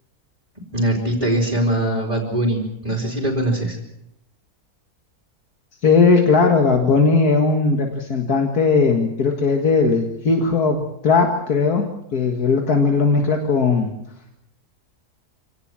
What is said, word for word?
un artista que se llama Bad Bunny. No sé si lo conoces. Sí, claro, Bad Bunny es un representante, creo que es del hip hop trap, creo, que él también lo mezcla con,